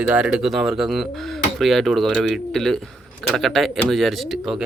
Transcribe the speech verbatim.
ഇതാരെടുക്കുന്നു അവർക്കങ്ങ് free ആയിട്ട് കൊടുക്കും, അവരെ വീട്ടിൽ കിടക്കട്ടെ എന്ന് വിചാരിച്ചിട്ട്. ഓക്കെ.